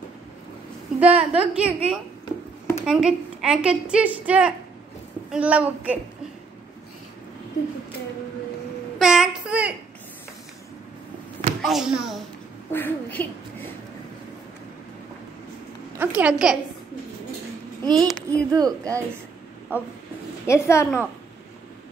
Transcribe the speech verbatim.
ഇതാ നോക്കിയൊക്കെ എനിക്ക് എനിക്ക് ഏറ്റവും ഇഷ്ടമുള്ള ബുക്ക് മാത്സ്. ഓക്കെ ഓക്കെ ഇനി ഇത് യെസ് ഓർ നോ.